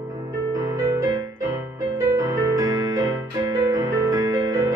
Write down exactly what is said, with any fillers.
(no speech)